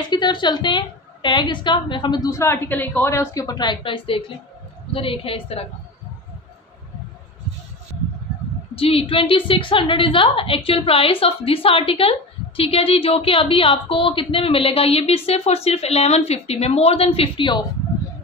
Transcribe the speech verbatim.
इसकी तरफ चलते हैं। टैग इसका हमें दूसरा आर्टिकल एक और है, उसके ऊपर ट्राई प्राइस देख लें। उधर एक है इस तरह का जी, twenty six hundred is the actual price of this article. ठीक है जी, जो कि अभी आपको कितने में मिलेगा, ये भी सिर्फ और सिर्फ एलेवन फिफ्टी में, मोर देन फिफ्टी ऑफ।